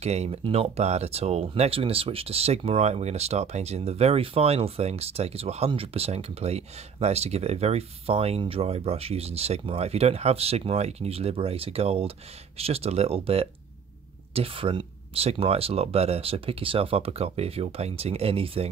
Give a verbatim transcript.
scheme. Not bad at all. Next we're going to switch to Sigmarite and we're going to start painting the very final things to take it to one hundred percent complete, and that is to give it a very fine dry brush using Sigmarite. If you don't have Sigmarite, you can use Liberator Gold. It's just a little bit different. Sigmarite's a lot better, so pick yourself up a copy if you're painting anything